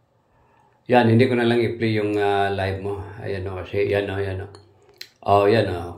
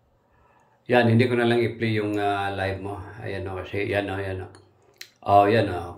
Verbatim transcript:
Yan, hindi ko na lang i-play yung uh, live mo. Ayan o, kasi yan o, yan o. Oh, yan o.